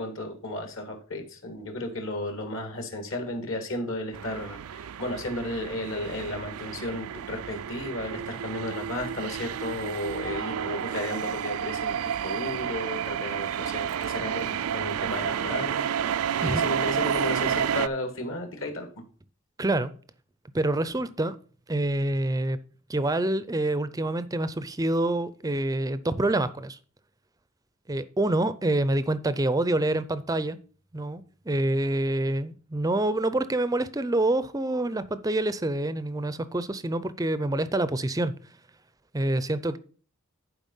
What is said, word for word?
¿Cuánto, cómo haces upgrades? Yo creo que lo, lo más esencial vendría siendo el estar, bueno, haciendo el- el- el- la mantención respectiva, el estar cambiando la pasta, ¿no es cierto? O eh, ir creando lo que es el disco duro, tratar de, no sé, hacer algo con el tema de la RAM. Y eso vendría siendo como la esencia ofimática y tal. Claro, pero resulta eh, que igual eh, últimamente me ha surgido eh, dos problemas con eso. Eh, uno, eh, me di cuenta que odio leer en pantalla, ¿no? Eh, no, no porque me molesten los ojos, las pantallas L C D, ni ninguna de esas cosas, sino porque me molesta la posición. Eh, siento